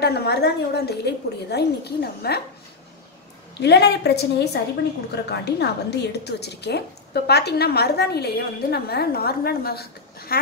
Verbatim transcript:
அந்த மருதாணியோட அந்த இலைப்பொடியை தான் இன்னைக்கு நம்ம இளநரை பிரச்சனையை சரி பண்ணி கொடுக்குறக்காண்டி நான் வந்து எடுத்து வச்சிருக்கேன். இப்போ பார்த்தீங்கன்னா மருதாணி இலையை வந்து நம்ம நார்மலாக நம்ம